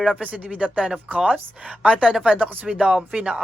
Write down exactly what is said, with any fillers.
representative with the Ten of Cups, and Ten of Pentacles with the um,